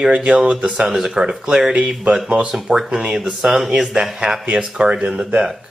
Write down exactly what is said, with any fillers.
You're dealing with the Sun is a card of clarity, but most importantly, the Sun is the happiest card in the deck.